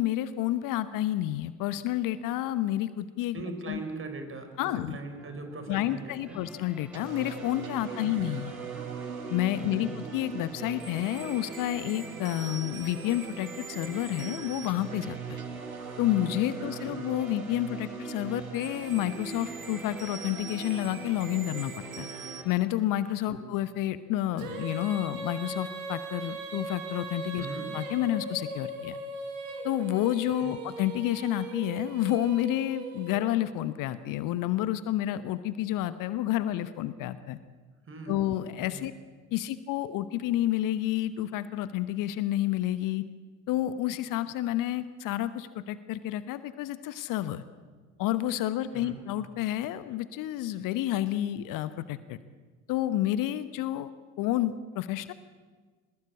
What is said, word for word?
मेरे फ़ोन पे आता ही नहीं है। पर्सनल डेटा मेरी खुद की एक इन वेबसाइट क्लाइंट है। का डेटा जैसे हाँ, क्लाइंट का जो क्लाइंट प्रोफ़ेशनल का ही डेटा है। पर्सनल डेटा मेरे फ़ोन पे आता ही नहीं है। मैं मेरी खुद की एक वेबसाइट है, उसका एक अ, वीपीएन प्रोटेक्टेड सर्वर है, वो वहाँ पे जाता है। तो मुझे तो सिर्फ़ वो वीपीएन प्रोटेक्टेड सर्वर पे माइक्रोसॉफ्ट टू फैक्टर ऑथेंटिकेशन लगा के लॉगिन करना पड़ता है। मैंने तो Microsoft hmm, to F A a, you know Microsoft factor two factor hmm, authentication हुँ। लगा के मैंने उसको सिक्योर किया है। तो वो जो ऑथेंटिकेशन आती है, वो मेरे घर वाले फ़ोन पे आती है। वो नंबर उसका मेरा ओटीपी जो आता है, वो घर वाले फ़ोन पे आता है। हुँ, तो ऐसे ओके। किसी को ओटीपी नहीं मिलेगी, टू फैक्टर ऑथेंटिकेशन नहीं मिलेगी। तो उस हिसाब से मैंने सारा कुछ प्रोटेक्ट करके रखा है बिकॉज़ इट्स अ सर्वर और वो सर्वर कहीं हुँ, क्लाउड पे है which is very highly a, protected. तो मेरे जो फ़ोन प्रोफ़ेशनल